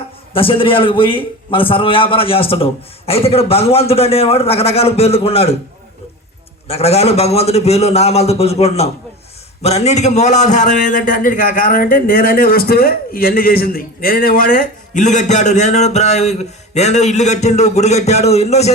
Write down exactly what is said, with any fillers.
దశేంద్రియాలకు పోయి మన సర్వ వ్యాపారం చేస్తుంటాం. అయితే ఇక్కడ భగవంతుడు అనేవాడు రకరకాల పేర్లు కొన్నాడు. రకరకాల భగవంతుడి పేర్లు నామాలతో కొలుచుకుంటున్నాం. మరి అన్నిటికీ మూలాధారం ఏంటంటే, అన్నిటికీ ఆ కారణం అంటే నేననే వస్తువే ఇవన్నీ చేసింది. నేననే వాడే ఇల్లు కట్టాడు, నేను నేను ఇల్లు కట్టిండు, గుడి కట్టాడు, ఎన్నో